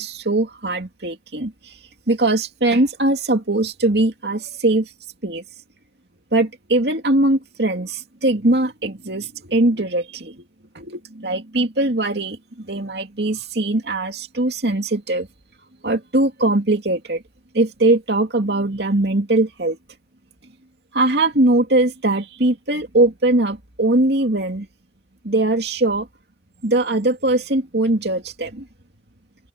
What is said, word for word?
so heartbreaking because friends are supposed to be our safe space. But even among friends, stigma exists indirectly. Like people worry they might be seen as too sensitive or too complicated if they talk about their mental health. I have noticed that people open up only when they are sure the other person won't judge them.